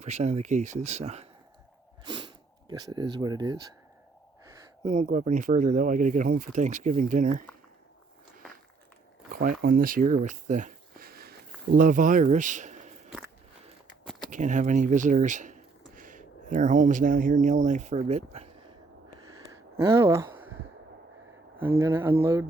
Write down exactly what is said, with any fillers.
percent of the cases, so I guess it is what it is. We won't go up any further though. I gotta get home for Thanksgiving dinner. Quiet one this year with the La virus. Can't have any visitors in our homes now here in Yellowknife for a bit. Oh well. I'm gonna unload